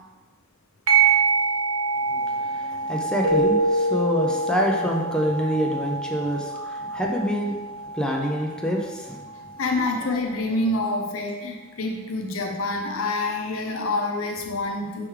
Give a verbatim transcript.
Exactly. So, aside from culinary adventures, have you been planning any trips? I'm actually dreaming of a trip to Japan. I will always want to